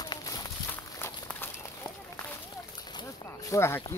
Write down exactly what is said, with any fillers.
Corre aqui.